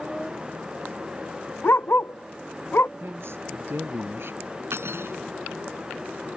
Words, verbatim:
It's